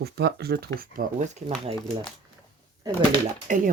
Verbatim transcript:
Je trouve pas, je trouve pas. Où est-ce qu'est ma règle? Eh ben, elle est là. Elle est